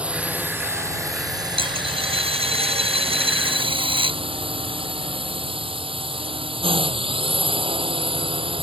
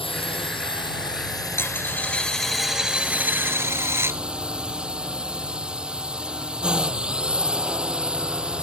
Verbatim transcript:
(no speech)